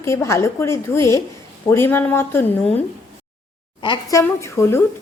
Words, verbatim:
কে ভালো করে ধুয়ে পরিমাণ মতো নুন, এক চামচ হলুদ